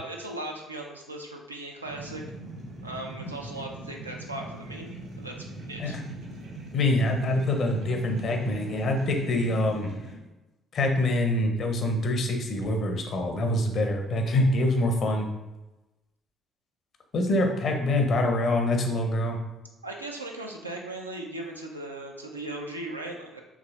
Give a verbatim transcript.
It's allowed to be on this list for being a classic. Um, it's also allowed to take that spot for the main. That's it. I mean, I, I'd pick a different Pac-Man game. I'd pick the um, Pac-Man that was on three sixty, whatever it was called. That was the better Pac-Man game. It was more fun. Wasn't there a Pac-Man Battle Royale not too long ago? I guess when it comes to Pac-Man, though, you give it to the to the O G, right? Like